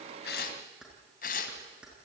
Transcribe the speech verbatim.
(no speech)